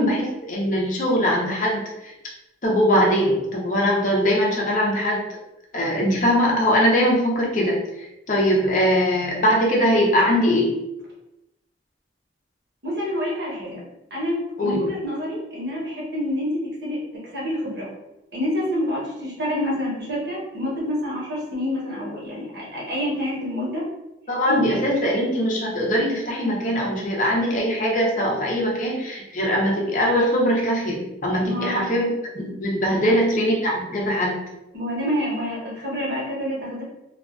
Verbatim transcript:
باحس إن الشغل عند حد طب وبعدين؟ طب وأنا أفضل دايمًا شغّالة عند حد؟ آآ أنتِ فاهمة؟ هو أنا دايمًا بافكّر كده، طيب آآ بعد كده هيبقى عندي إيه؟ بُصّي أنا هاقول لِك على حاجة، أنا من قولي. وجهة نظري إن أنا باحب إن أنتِ تكسبي تكسبي خبرة، إن أنتِ مثلًا ما تقعديش تشتغلي مثلًا في شركة لمدة مثلًا عشر سنين مثلًا أو يعني أ أ أيًا كانت المدة، طبعًا دي أساس، لإن أنتِ مش هتقدري تفتحي مكان أو مش هيبقى عندِك أي حاجة سواء في أي مكان غير أمّا تبقي آخدة الخبرة الكافية، أمّا تبقي ما حرفيًا مت متبهدلة training عند كذا حد. ما هو ده ما هي ما هي الخبرة بقى كذا كذا